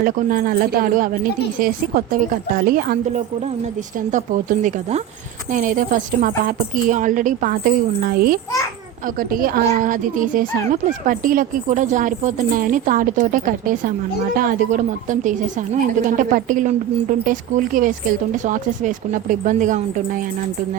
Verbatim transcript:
వాళ్ళకున్న నల్లతాడు అవన్నీ తీసేసి కొత్తవి కట్టాలి. అందులో కూడా ఉన్న దిష్టి అంతా పోతుంది కదా. నేనైతే ఫస్ట్ మా పాపకి ఆల్రెడీ పాతవి ఉన్నాయి ఒకటి, అది తీసేసాను. ప్లస్ పట్టీలకి కూడా జారిపోతున్నాయని తాడుతోటే కట్టేసాము అనమాట. అది కూడా మొత్తం తీసేసాను, ఎందుకంటే పట్టీలు ఉంటుంటే స్కూల్కి వేసుకెళ్తుంటే సాక్సెస్ వేసుకున్నప్పుడు ఇబ్బందిగా ఉంటున్నాయి అని అంటుంది.